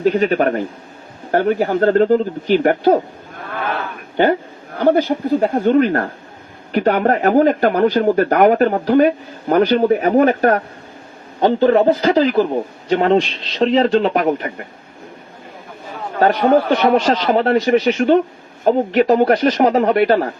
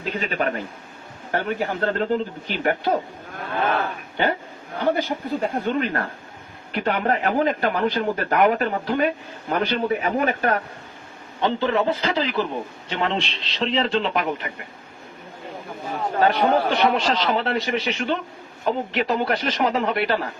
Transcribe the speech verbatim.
দেখে যেতে পারে নাই, তারপরে কি হামজা রাদিয়াল্লাহু তাআলা কি ব্যর্থ? হ্যাঁ, আমাদের সবকিছু দেখা জরুরি না, কিন্তু আমরা এমন একটা মানুষের মধ্যে দাওয়াতের মাধ্যমে মানুষের মধ্যে এমন একটা অন্তরের অবস্থা তৈরি করব যে মানুষ শরিয়ার জন্য পাগল থাকবে। তার সমস্ত সমস্যার সমাধান হিসেবে সে শুধু অমুক গিয়ে তমুক আসলে সমাধান হবে এটা না।